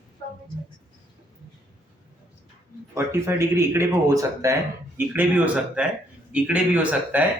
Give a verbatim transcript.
पैंतालीस डिग्री इकडे भी हो सकता है, इकडे भी हो सकता है, इकडे भी हो सकता है,